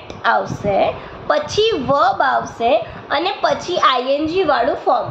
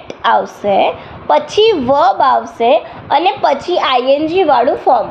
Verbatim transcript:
આવશે, પછી વર્બ આવશે અને પછી આઈએનજી વાળું ફોર્મ.